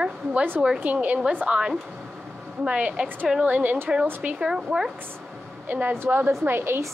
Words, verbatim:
was working and was on. My external and internal speaker works, and as well as my A C